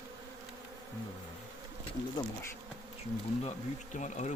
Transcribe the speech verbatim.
Bunda da var. Bunda da var. Şimdi bunda büyük ihtimal arı